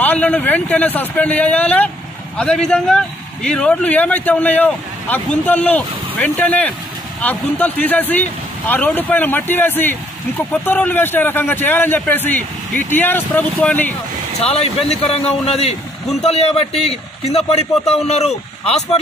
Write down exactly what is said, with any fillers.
వాళ్ళను వెంటనే సస్పెండ్ చేయాలి. అదేవిధంగా ఈ రోడ్లు ఏమైతే ఉన్నాయో ఆ గుంతలను వెంటనే ఆ గుంతలు తీసేసి ఆ రోడ్డు పైన మట్టి వేసి ఇంకో కొత్త రోడ్లు వేసే రకంగా చేయాలని చెప్పేసి ఈ టీఆర్ఎస్ ప్రభుత్వాన్ని చాలా ఇబ్బందికరంగా ఉన్నది. గుంతలు చేయబట్టి కింద పడిపోతా ఉన్నారు. హాస్పిటల్